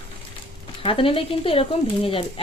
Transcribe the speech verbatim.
হাত নিলে কিন্তু এরকম ভেঙে যাবে।